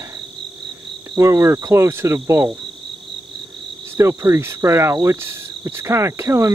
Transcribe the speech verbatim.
to where we're close to the bowl. Still pretty spread out, which, which kind of killing me.